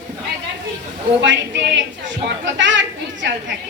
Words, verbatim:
ও বাড়িতে সততা আর কুচাল থাকে।